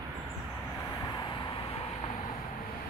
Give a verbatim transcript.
(no speech)